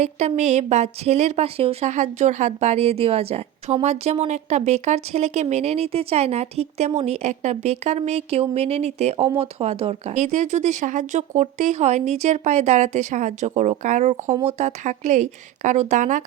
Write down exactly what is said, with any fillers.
একটা মেয়ে বা ছেলের পাশেও সাহায্যর হাত বাড়িয়ে দেওয়া যায়। সমাজ যেমন একটা বেকার ছেলেকে মেনে নিতে চায় না, ঠিক তেমনি একটা বেকার মেয়েকেও মেনে নিতে অমত হওয়া দরকার। এদের যদি সাহায্য করতেই হয় নিজের পায়ে দাঁড়াতে সাহায্য করো। কারোর ক্ষমতা থাকলেই, কারো দানা